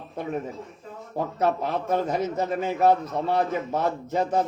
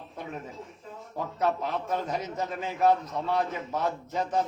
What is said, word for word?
పాత్రలు పక్క పాత్రలు ధరించడమే కాదు సమాజ బాధ్యత